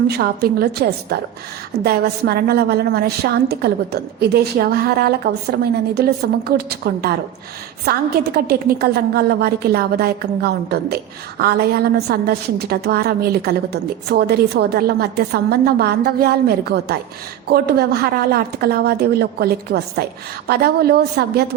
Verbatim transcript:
షాపింగ్లో చేస్తారు. దైవ స్మరణల వలన మనశ్శాంతి కలుగుతుంది. విదేశీ వ్యవహారాలకు అవసరమైన నిధులు సమకూర్చుకుంటారు. సాంకేతిక టెక్నికల్ రంగాల్లో వారికి లాభదాయకంగా ఉంటుంది. ఆలయాలను సందర్శించడం ద్వారా మేలు కలుగుతుంది. సోదరి సోదరుల మధ్య సంబంధ బాంధవ్యాలు మెరుగవుతాయి. కోర్టు వ్యవహారాలు ఆర్థిక లావాదేవీలు కొలిక్కి వస్తాయి. పదవులు సభ్యత్వ